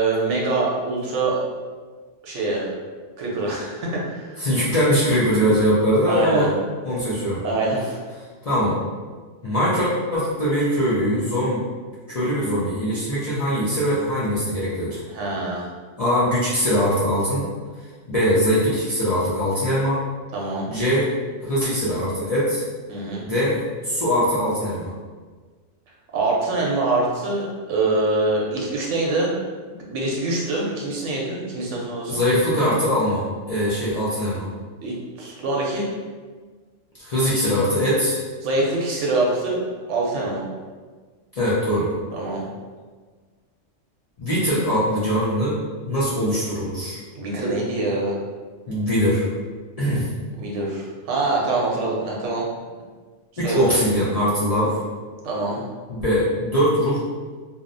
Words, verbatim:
Mega ultra şeye Creeper'a. Yüklenmiş Creeper cevaplarda ama Aynen. onu seçiyorum. Aynen. Tamam. Minecraft'ta bir köylüyü, zombi, köylü bir zombiyi iyileştirmek için hangi iksir ve hangi nesne gereklidir? Ha, A. Güç iksiri artı altın. B. Zevklik iksiri artı altın elma. tamam. C. Hız iksiri artı et. Hı hı. D. Su artı altın elma. Altın elma artı eee ilk üç neydi? Birisi güçtü. İkincisi neydi? İkincisi nasıl? Zayıflık artı alma. Ee, şey altın elma. İlk sonraki Hız iksiri artı et. zayıflık iksiri artı altın elma. Evet doğru. Tamam. Wither adlı canlı nasıl oluşturulur? Wither neydi ya? Wither. Wither. Ha tamam hatırladım. Ha, tamam. üç obsidyen artı lav. Tamam. B. dört ruh